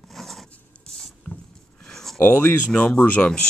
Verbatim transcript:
All these numbers I'm